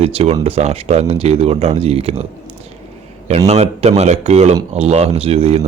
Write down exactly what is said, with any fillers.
കൊണ്ട് സാഷ്ടാംഗം ചെയ്തുകൊണ്ടാണ് ജീവിക്കുന്നത്. എണ്ണമറ്റ മലക്കുകളും അള്ളാഹുവിന് സുജൂദ് ചെയ്യുന്നു.